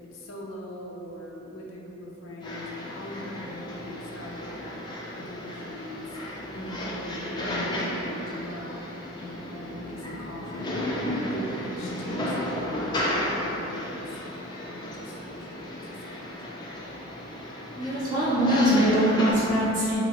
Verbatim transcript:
It's solo or with a group of friends, and all of them are going to start with a group of friends, and then they're going to get to know and make some coffee, and she takes it and You as well. What else are you doing with friends?